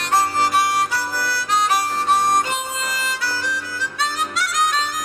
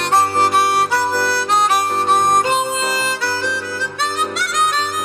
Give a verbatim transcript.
(no speech)